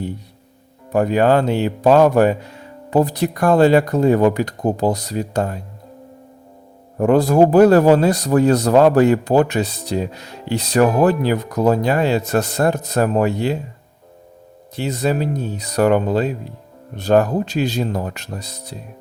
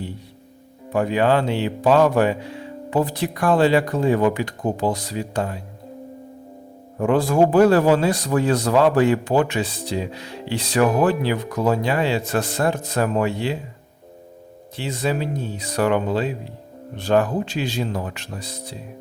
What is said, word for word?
Павіани і пави повтікали лякливо під купол світань. Розгубили вони свої зваби і почесті, і сьогодні вклоняється серце моє тій земній соромливій, жагучій жіночності.